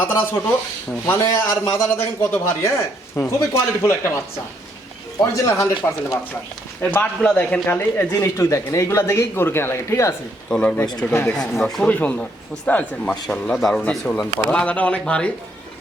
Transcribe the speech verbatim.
মাথাটা ছোট মানে আর মাথাটা দেখেন কত ভারী। হ্যাঁ খুবই কোয়ালিটিফুল একটা বাচ্চা, অরিজিনাল হান্ড্রেড পার্সেন্ট বাচ্চা। এর বাটগুলা দেখেন, খালি জিনিসটুকু দেখেন, এইগুলা দেখেই গরু কেনা লাগে। ঠিক আছে, তলার বৈশিষ্ট্যটা দেখছেন, খুবই সুন্দর, বুঝতে পারছেন? মাশাআল্লাহ দারুণ আছে। ওলান পালা মাথাটা অনেক ভারী।